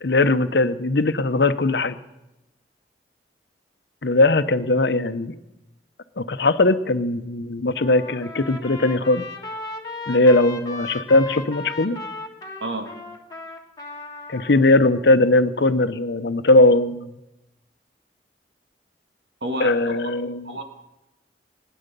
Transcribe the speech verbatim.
اللي هي الريمونتادا دي, دي اللي كانت هتغير كل حاجه. لولاها كان زمان يعني، لو كانت حصلت كان الماتش ده هيتكتب بطريقه تانيه خالص. اللي هي لو شفتها، انت شفت الماتش كله؟ اه كان في اللي هي الريمونتادا اللي هي الكورنر لما طلعوا. هو آه هو